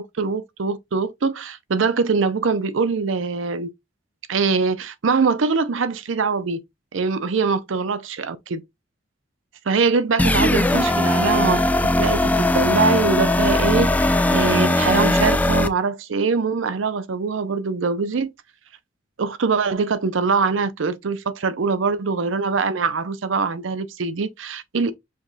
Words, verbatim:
أخته وأخته وأخته وأخته، لدرجة إن أبوه كان بيقول آه، آه، مهما تغلط محدش ليه دعوة بيه، آه، هي ما بتغلطش أو كده. فهي جت بقى كانت عايزة تكتشف إن أهلها ما لقيت بتقول لها وده فيها إيه، آه، الحياة مش عارفة معرفش إيه. المهم أهلها غصبوها برضو اتجوزت. اخته بقى دي كانت مطلعه عنها طول الفتره الاولى برضو غيرانه بقى مع عروسه بقى وعندها لبس جديد.